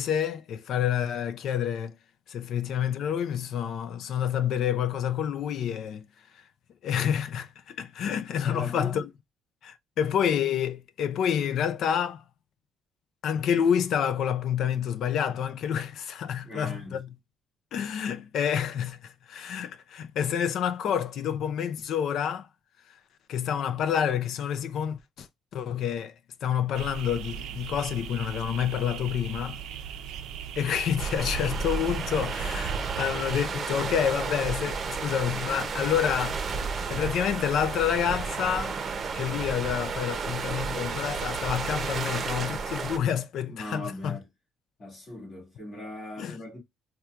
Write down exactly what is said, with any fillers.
sé e fare la- chiedere se effettivamente era lui, mi sono, sono andato a bere qualcosa con lui e, e- e non ho Eh, fatto... E poi, e poi in realtà anche lui stava con l'appuntamento sbagliato, anche lui stava con veramente. l'appuntamento... E, e se ne sono accorti dopo mezz'ora che stavano a parlare perché si sono resi conto che stavano parlando di, di cose di cui non avevano mai parlato prima e quindi a un certo punto hanno detto ok, va bene, se- scusami, ma allora e praticamente l'altra ragazza che lui aveva fatto l'appuntamento con quella ragazza, stava accanto a me, stavamo tutti e due No, aspettando. vabbè, assurdo. Sembra, sembra tipo